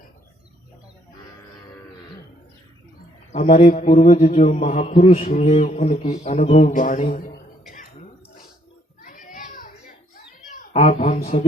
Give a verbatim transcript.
हमारे पूर्वज जो महापुरुष हुए उनकी अनुभव वाणी आप हम सभी